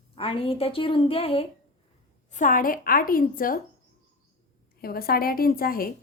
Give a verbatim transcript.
आणि त्याची रुंदी आहे साडेआठ इंच. हे बघा साडेआठ इंच आहे.